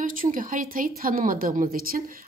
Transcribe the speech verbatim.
Çünkü haritayı tanımadığımız için